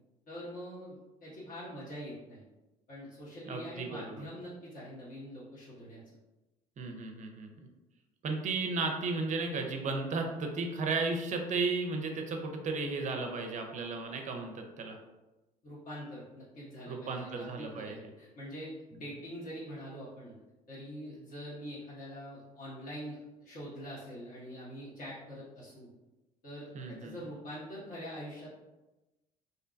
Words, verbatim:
तर मग त्याची फार मजा येत नाही. पण सोशल मीडिया एक अगदी बरोबर. माध्यम नक्कीच आहे नवीन लोकं शोधण्याचं. हं, हं, हं, हं, हं. पण ती नाती म्हणजे नाही का जी बनतात, तर ती खऱ्या आयुष्यातही म्हणजे त्याचं कुठेतरी हे झालं पाहिजे आपल्याला नाही का म्हणतात त्याला रूपांतर नक्कीच झालं पाहिजे. रूपांतर अगदी झालं खरं आहे. पाहिजे. म्हणजे हं. डेटिंग जरी म्हणालो आपण, तरी जर मी एखाद्याला ऑनलाईन शोधलं असेल आणि आम्ही चॅट करत असू, तर हं, त्याचं हं, जर हं. रूपांतर खऱ्या आयुष्यात